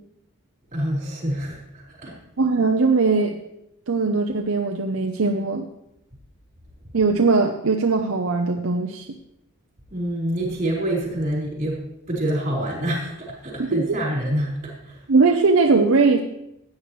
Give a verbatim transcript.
啊，是。我好像就没多伦多这边我就没见过有这么有这么好玩的东西。嗯，你体验过一次，可能你也不觉得好玩了，很吓人啊。你会去那种 rave